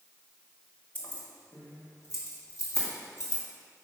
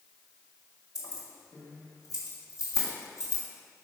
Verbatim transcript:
Mhm.